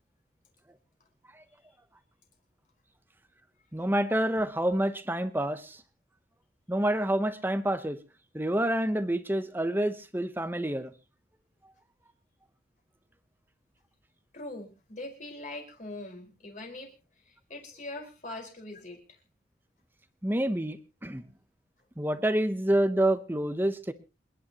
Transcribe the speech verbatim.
No matter how much time pass, no matter how much time passes, river and beaches always feel familiar. True, they feel like home, even if it's your first visit. Maybe water is uh, the closest thing